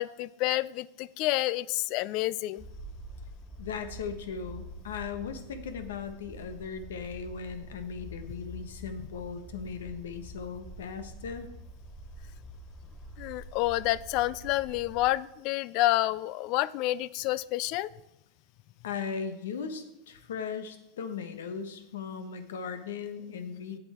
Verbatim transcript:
Prepared with the care, it's amazing. That's so true. I was thinking about the other day when I made a really simple tomato and basil pasta. Oh, that sounds lovely. What did uh, what made it so special? I used fresh tomatoes from my garden and re